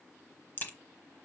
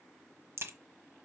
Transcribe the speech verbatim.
(no speech)